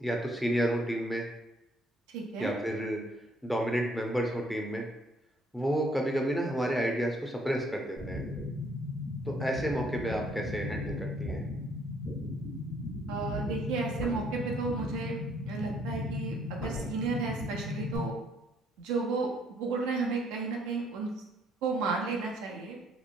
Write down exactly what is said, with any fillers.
या तो सीनियर हों टीम में ठीक या है। फिर डोमिनेंट मेंबर्स हों टीम में, वो कभी-कभी ना हमारे आइडियाज़ को सप्रेस कर देते हैं। तो ऐसे मौके पे आप कैसे हैंडल करती हैं? अ, देखिए ऐसे मौके पे तो मुझे अ, लगता है कि अगर सीनियर है स्पेशली तो जो वो बोल रहे हैं हमें कहीं न कहीं उनको मान लेना चाहिए।